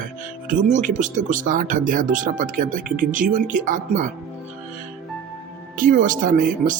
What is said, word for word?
है। रोमियो की पुस्तक उसका आठ अध्याय दूसरा पद कहता है, क्योंकि जीवन की आत्मा की व्यवस्था ने